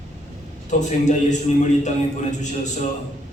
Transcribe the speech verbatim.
독생자 예수님을 이 땅에 보내주셔서